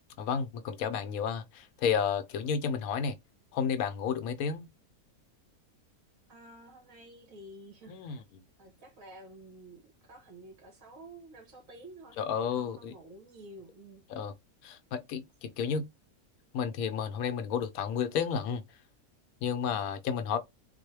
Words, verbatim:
À, vâng, mình cũng chào bạn nhiều ha. Thì, ờ, kiểu như, cho mình hỏi nè, hôm nay bạn ngủ được mấy tiếng? Ờ, hôm nay thì, Ừm, ờ, chắc là, ừm, có hình như cỡ sáu năm sáu tiếng thôi, trời không có ơi, ngủ nhiều, ừm. ờ, mà cái kiểu kiểu như, mình thì mình hôm nay mình ngủ được tận mười tiếng lận, nhưng mà cho mình hỏi